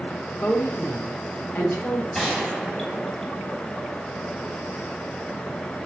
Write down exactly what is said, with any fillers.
Boldly and help